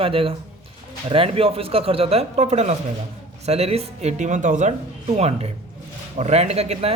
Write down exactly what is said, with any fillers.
आ जाएगा। रेंट भी ऑफिस का खर्च आता है प्रॉफिट एंड लॉस में का। Salaries eighty one thousand two hundred और रेंट का कितना है